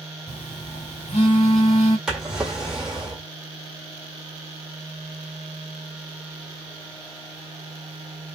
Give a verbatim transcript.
(no speech)